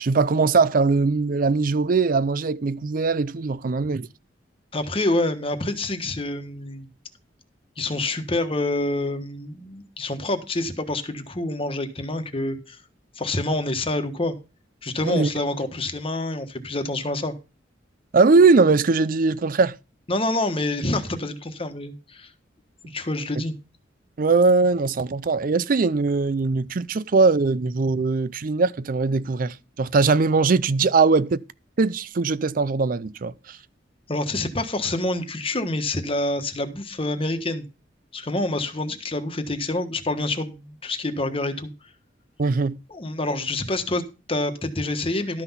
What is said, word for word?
Je vais pas commencer à faire le, la mijaurée, à manger avec mes couverts et tout, genre comme un mec. Après, ouais, mais après, tu sais que c'est. euh, Ils sont super. euh, Ils sont propres, tu sais, c'est pas parce que du coup on mange avec les mains que forcément on est sale ou quoi. Justement, on se lave encore plus les mains et on fait plus attention à ça. Ah oui, oui, non, mais est-ce que j'ai dit le contraire? Non, non, non, mais. Non, t'as pas dit le contraire, mais tu vois, je le dis. Ouais, ouais, ouais, non, c'est important. Et est-ce qu'il y a une, il y a une culture, toi, euh, niveau euh, culinaire, que tu aimerais découvrir? Genre, t'as jamais mangé, tu te dis, ah ouais, peut-être peut-être il faut que je teste un jour dans ma vie, tu vois. Alors, tu sais, c'est pas forcément une culture, mais c'est de la, c'est de la bouffe euh, américaine. Parce que moi, on m'a souvent dit que la bouffe était excellente. Je parle bien sûr de tout ce qui est burger et tout. Mhm. On- Alors, je sais pas si toi, t'as peut-être déjà essayé, mais moi,